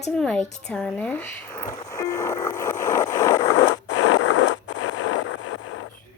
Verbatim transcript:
Tim var iki tane.